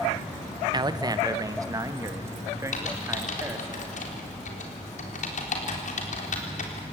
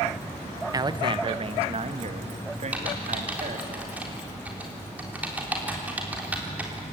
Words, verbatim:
Alexandra reigns nine years during the time of Herod.